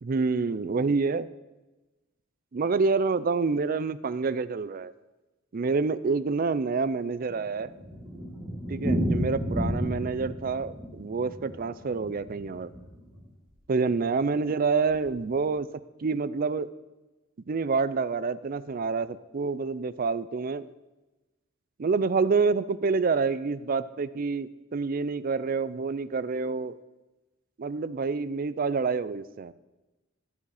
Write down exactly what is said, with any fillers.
हम्म, वही है। मगर यार मैं बताऊं मेरा में पंगा क्या चल रहा है। मेरे में एक ना नया मैनेजर आया है। ठीक है, जो मेरा पुराना मैनेजर था वो इसका ट्रांसफर हो गया कहीं और। तो जो नया मैनेजर आया है वो सबकी मतलब इतनी वार्ड लगा रहा है, इतना सुना रहा है सबको, मतलब बेफालतू में। मतलब बेफालतू में सबको पहले जा रहा है कि इस बात पे कि तुम ये नहीं कर रहे हो, वो नहीं कर रहे हो। मतलब भाई मेरी तो आज लड़ाई हो गई उससे।